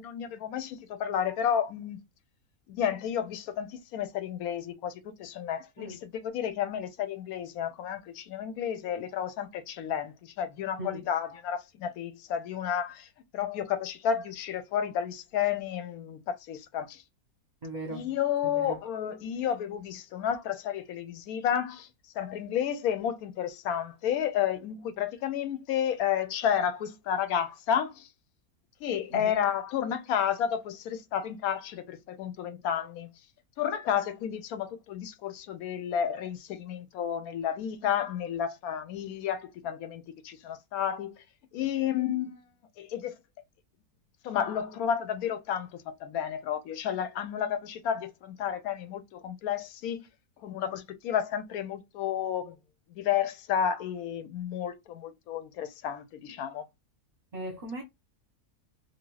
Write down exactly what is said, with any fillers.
non ne avevo mai sentito parlare, però mh, niente, io ho visto tantissime serie inglesi, quasi tutte su Netflix. Mm, Devo dire che a me le serie inglesi, eh, come anche il cinema inglese, le trovo sempre eccellenti, cioè di una mm, qualità, di una raffinatezza, di una proprio capacità di uscire fuori dagli schemi mh, pazzesca. è vero, è vero. Io, eh, io avevo visto un'altra serie televisiva, sempre inglese, molto interessante, eh, in cui praticamente eh, c'era questa ragazza che Mhm. era, torna a casa dopo essere stata in carcere per fai conto venti anni. Torna a casa e quindi insomma tutto il discorso del reinserimento nella vita, nella famiglia, tutti i cambiamenti che ci sono stati. E, mm, ed è, insomma, l'ho trovata davvero tanto fatta bene proprio, cioè la- hanno la capacità di affrontare temi molto complessi con una prospettiva sempre molto diversa e molto molto interessante, diciamo. Eh, com'è?